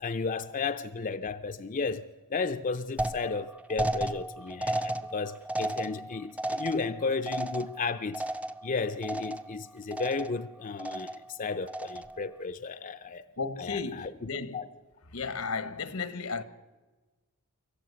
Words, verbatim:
and you aspire to be like that person, yes, that is the positive side of peer pressure to me, eh, because it, en- it you encouraging good habits. Yes, it, it is, is a very good um, uh, side of uh, peer pressure. I, I, I, I, I Okay, agree with then, that. yeah, I definitely agree.